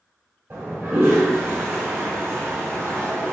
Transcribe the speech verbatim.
(no speech)